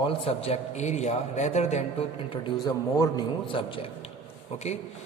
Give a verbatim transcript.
small subject area rather than to introduce a more new subject. Okay,